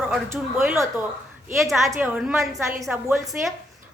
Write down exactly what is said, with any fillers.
અર્જુન બોલ્યો તો એ જ આજે હનુમાન ચાલીસા બોલશે